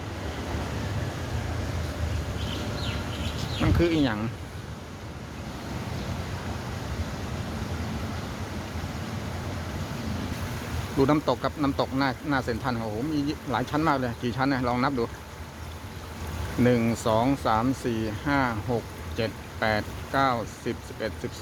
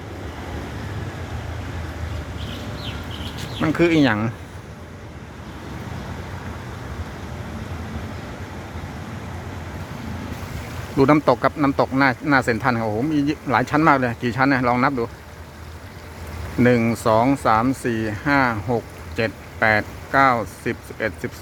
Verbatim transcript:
มันคืออีหยังดูน้ำตกกับน้ำตกหน้าหน้าเซ็นทรัลโอ้โหมีหลายชั้นมากเลยกี่ชั้นนะลองนับดูหนึ่งสองสามสี่ห้าหกเจ็ดแปดเก้าสิบสิบเอ็ดสิบ